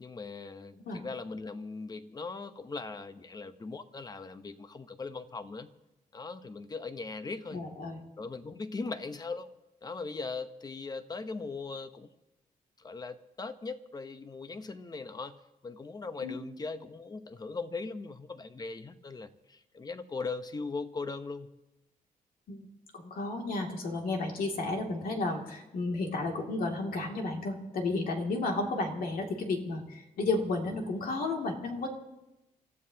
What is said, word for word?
Nhưng mà thiệt ra là mình làm việc nó cũng là dạng là remote, đó là làm việc mà không cần phải lên văn phòng nữa. Đó, thì mình cứ ở nhà riết thôi, Trời ơi! rồi mình cũng hông biết kiếm bạn sao luôn. Đó, mà bây giờ thì, ờ, tới cái mùa cũng, gọi là, Tết nhất, rồi mùa Giáng sinh này nọ, mình cũng muốn ra ngoài đường Ừm. chơi, cũng muốn tận hưởng không khí lắm, nhưng mà hông có bạn bè gì hết, nên là cảm giác nó cô đơn, siêu vô cô đơn luôn. Ừm, cũng khó nha. Thực sự là nghe bạn chia sẻ đó, mình thấy là, ừm, hiện tại là cũng, gọi là, thông cảm cho bạn thôi. Tại vì hiện tại là nếu mà hông có bạn bè đó thì cái việc mà đi chơi một mình á nó cũng khó, đúng hông bạn? Nó hông có